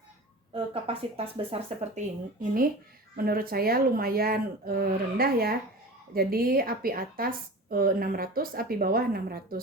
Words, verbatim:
e, kapasitas besar seperti ini, ini menurut saya lumayan e, rendah ya. Jadi api atas e, enam ratus, api bawah enam ratus.